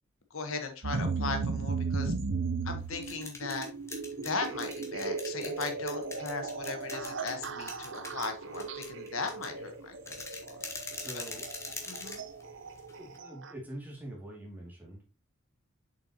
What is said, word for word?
go ahead and try to apply for more because I'm thinking that that might be bad. Say if I don't pass whatever it is it's asking me to apply for, I'm thinking that might hurt my credit score. So, So, mhm. it's interesting of what you mentioned.